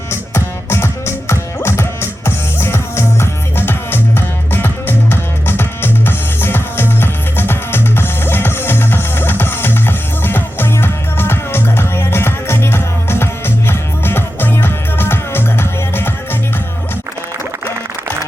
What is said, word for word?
(no speech)